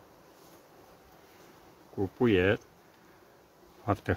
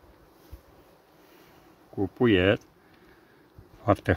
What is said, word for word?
Kupuje. Warte.